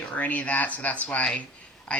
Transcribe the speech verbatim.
or any of that, so that's why I